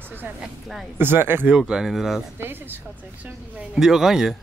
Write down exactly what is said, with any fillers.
Ze zijn echt klein. Ze zijn echt heel klein inderdaad. Ja, deze is schattig. Zullen we die meenemen? Die oranje?